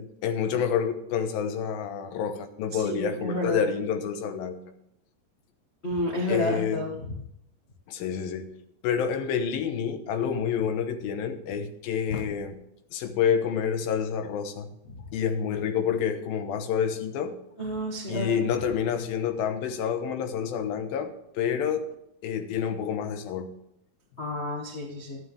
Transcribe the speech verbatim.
Es mucho mejor con salsa roja. No podrías Sí, es comer verdad. tallarín con salsa blanca. Mm, es verdad Eh, esto. sí, sí, sí. Pero en Bellini, algo muy bueno que tienen es que se puede comer salsa rosa. Y es muy rico porque es como más suavecito Ah, y sí. no termina siendo tan pesado como la salsa blanca, pero eh, tiene un poco más de sabor. Ah, sí, sí, sí.